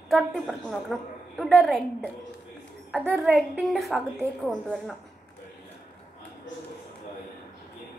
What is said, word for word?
തൊട്ടിപ്പുറത്ത് നോക്കണം. ഇവിടെ റെഡ്, അത് റെഡിൻ്റെ ഭാഗത്തേക്ക് കൊണ്ടുവരണം.